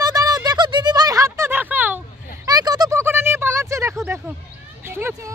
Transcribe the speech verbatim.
দাঁড়াও দাঁড়াও, দেখো দিদি ভাই হাতটা দেখাও, এই কত পকোড়া নিয়ে পালাচ্ছে, দেখো দেখো।